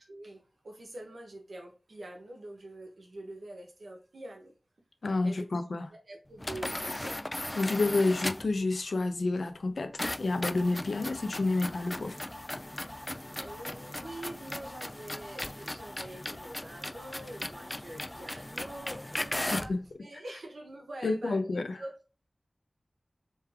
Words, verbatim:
Oui, officiellement, j'étais en piano, donc je, je devais rester en piano. Ah, Mais je je crois pas. suivais des cours de trompette. Donc, tu devrais ju- tout juste choisir la trompette et abandonner le piano si tu n'aimais pas le pop. Euh, oui, sinon j'avais, je savais jouer au piano, je savais jouer au piano, mais je ne me voyais C'est pas pas aller. vrai.